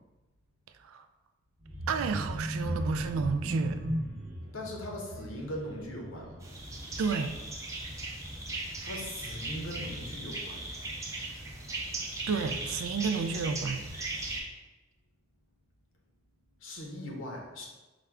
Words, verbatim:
爱好使用的不是农具。但是他的死因跟农具有关吗？对。他的死因跟农具有关。对，死因跟农具有关。是意外，是